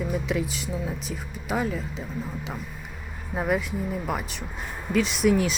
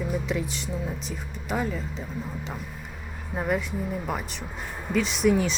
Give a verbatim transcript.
Симетрично на цих педалях, де вона там на верхній не бачу. Більш синіше.